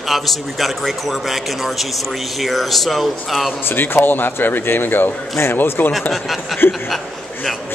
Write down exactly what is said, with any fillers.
Obviously, we've got a great quarterback in R G three here. So, um, so do you call him after every game and go, man, what was going on? No.